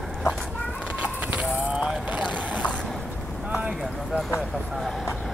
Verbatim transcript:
Rồi. Ai kìa, nó ra tới là không sao.